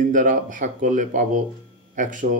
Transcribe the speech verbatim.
দ্বারা ভাগ করলে পাবো একশো